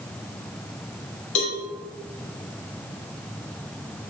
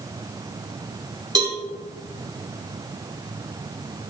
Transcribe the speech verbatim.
(no speech)